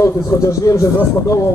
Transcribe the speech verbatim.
Chociaż wiem, że za stodołą